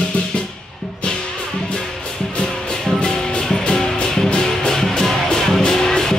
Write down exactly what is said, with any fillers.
(no speech)